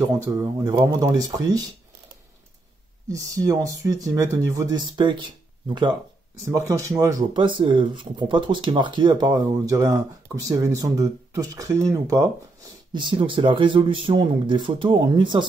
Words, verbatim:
On est vraiment dans l'esprit. Ici, ensuite, ils mettent au niveau des specs. Donc là, c'est marqué en chinois. Je vois pas, je comprends pas trop ce qui est marqué, à part, on dirait un, comme s'il y avait une sorte de touchscreen ou pas. Ici, donc, c'est la résolution donc des photos en mille cinq